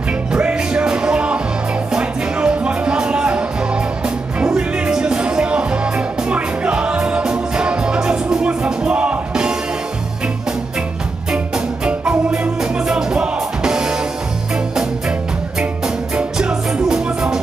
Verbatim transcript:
Racial war, fighting over color, religious war, my God, I just rumors of war, only rumors of war.